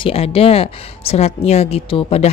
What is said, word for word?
masih ada seratnya gitu. Padahal